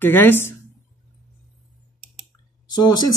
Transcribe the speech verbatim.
Okay guys, so since